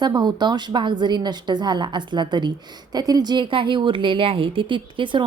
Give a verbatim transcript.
चा बहुतांश भाग जरी नष्ट झाला असला तरी त्यातील जे काही उरलेले आहे ते तितकेच